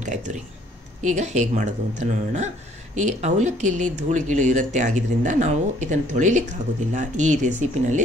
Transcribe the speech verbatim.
ಆಯಿತು ರೀ. ಈಗ ಹೇಗೆ ಮಾಡೋದು ಅಂತ ನೋಡೋಣ. ಈ ಅವಲಕ್ಕಿಯಲ್ಲಿ ಧೂಳುಗಿಳು ಇರುತ್ತೆ, ಆಗಿದ್ದರಿಂದ ನಾವು ಇದನ್ನು ತೊಳಿಲಿಕ್ಕಾಗೋದಿಲ್ಲ. ಈ ರೆಸಿಪಿನಲ್ಲಿ